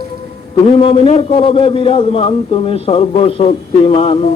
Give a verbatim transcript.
তুমি মুমিনের কলবে বিরাজমান, তুমি সর্বশক্তিমান।